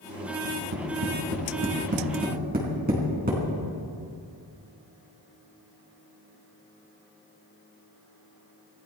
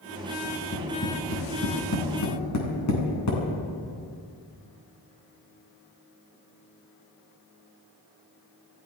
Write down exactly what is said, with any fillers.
(no speech)